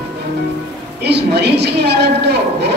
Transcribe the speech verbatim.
इस मरीज की हालत तो